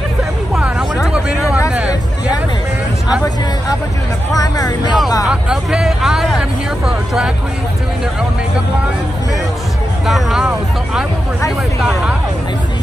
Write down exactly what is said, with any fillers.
Rewind. I want to do a video on that. Yes, man. I put you in, I put you in the primary no, I, okay, I am here for drag queens doing their own makeup lines, bitch. The house. So I will review it the house.